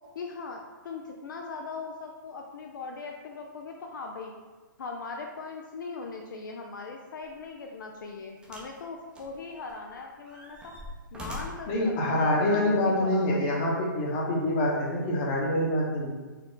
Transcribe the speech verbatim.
कि हाँ तुम जितना ज्यादा हो सको अपनी बॉडी एक्टिव रखोगे तो हाँ भाई हमारे पॉइंट्स नहीं होने चाहिए, हमारी साइड नहीं गिरना चाहिए, हमें तो उसको ही हराना है अपने मन में था मान नहीं, करके, हराने वाली बात तो नहीं है यहाँ पे। यहाँ पे ये बात है ना कि हराने वाली बात नहीं है।